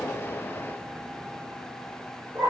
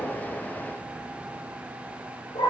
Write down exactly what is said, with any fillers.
(no speech)